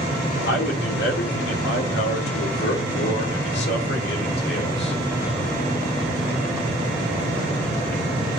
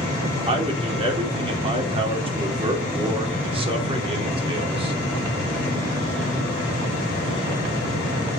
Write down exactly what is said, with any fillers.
I would do everything in my power to avert war and the suffering it entails.